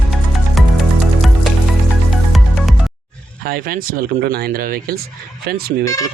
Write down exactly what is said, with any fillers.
Hi friends, welcome to Nagendra vehicles. Friends, me vehicle